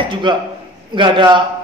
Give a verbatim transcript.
juga nggak ada